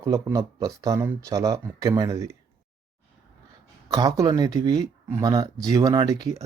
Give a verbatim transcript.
కాకులకున్న ప్రస్థానం చాలా ముఖ్యమైనది. కాకులు అనేటివి మన జీవనాడికి